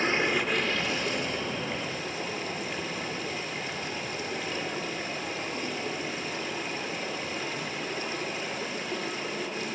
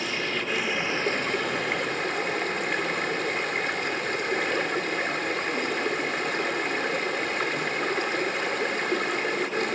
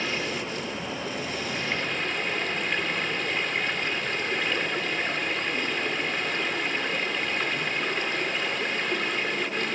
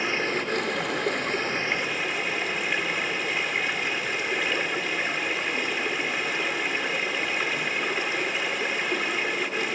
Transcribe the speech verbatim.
(no speech)